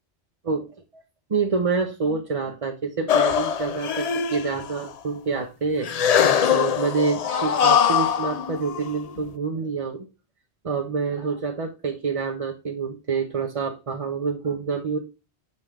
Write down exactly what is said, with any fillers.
Okay. नहीं तो मैं सोच रहा था जैसे प्लानिंग कर रहा था कि केदारनाथ घूम के आते हैं। तो मैंने ये काशी विश्वनाथ का ज्योतिर्लिंग तो घूम लिया हूँ। अब मैं सोच रहा था कहीं केदारनाथ के घूमते हैं, थोड़ा सा पहाड़ों में घूमना भी हो।